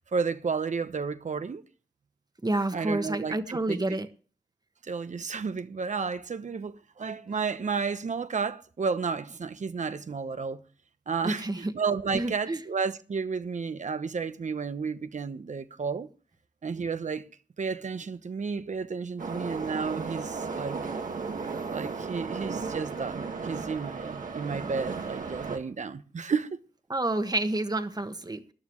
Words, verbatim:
for the quality of the recording. Yeah, of I don't course. know, I, I like totally get technically it. tell you something, but ah, it's so beautiful. Like my my small cat. Well, no, it's not. He's not small at all. Uh, Okay. well, my cat was here with me, uh, beside me when we began the call, and he was like, "Pay attention to me, pay attention to me," and now he's like, like he he's just done. He's in my in my bed, like just laying down. Oh, okay. He's going to fall asleep.